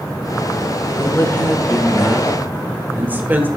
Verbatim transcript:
Go ahead, do that, and spend